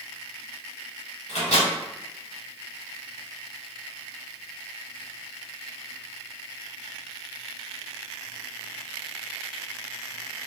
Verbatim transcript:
(no speech)